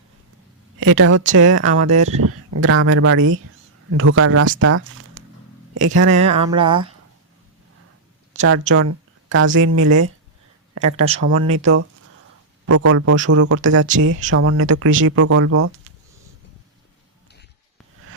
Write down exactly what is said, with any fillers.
এটা হচ্ছে আমাদের গ্রামের বাড়ি ঢোকার রাস্তা। এখানে আমরা চারজন কাজিন মিলে একটা সমন্বিত প্রকল্প শুরু করতে যাচ্ছি, সমন্বিত কৃষি প্রকল্প।